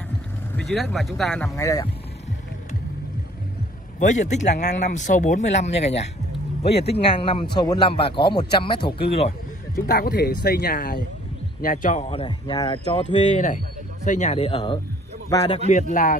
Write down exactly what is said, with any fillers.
vị trí đất mà chúng ta nằm ngay đây ạ. Với diện tích là ngang năm sâu bốn mươi lăm nha cả nhà. Với diện tích ngang năm sâu bốn mươi lăm và có một trăm mét thổ cư rồi. Chúng ta có thể xây nhà nhà trọ này, nhà cho thuê này, xây nhà để ở. Và đặc biệt là